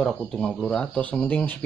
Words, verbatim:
aku tunggu peluru atau sementing